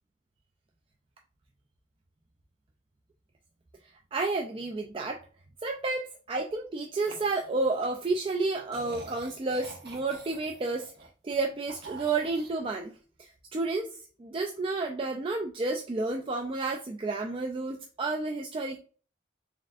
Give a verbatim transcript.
I agree with that. Sometimes I think teachers are uh, officially uh, counselors, motivators, therapists rolled into one. Students does not, do not just learn formulas, grammar rules, or the historic.